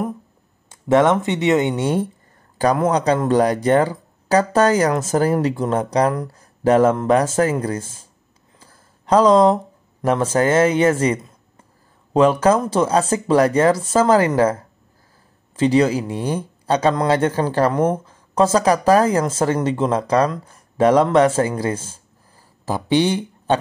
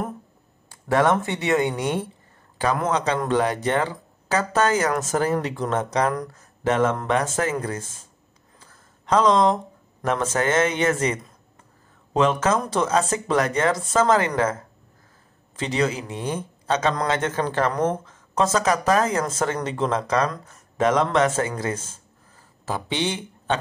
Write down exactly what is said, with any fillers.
Dalam video ini, kamu akan belajar kata yang sering digunakan dalam bahasa Inggris. Halo, nama saya Yazid. Welcome to Asik Belajar Samarinda. Video ini akan mengajarkan kamu kosakata yang sering digunakan dalam bahasa Inggris, tapi